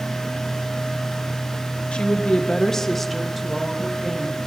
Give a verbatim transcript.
She would be a better sister to all her family.